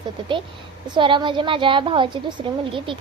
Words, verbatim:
होते ते स्वरा म्हणजे माझ्या भावाची दुसरी मुलगी ती